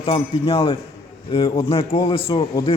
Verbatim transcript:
Там підняли одне колесо, один